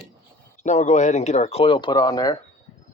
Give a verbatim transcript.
Now we'll go ahead and get our coil put on there.